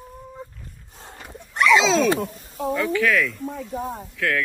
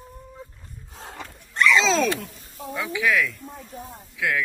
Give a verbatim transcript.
Oh! Okay. Oh my gosh. Okay.